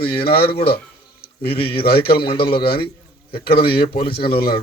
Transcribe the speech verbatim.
ఈనాడు కూడా మీరు ఈ రాయకల్ మండలంలో కానీ ఎక్కడ ఏ పోలీసు కానీ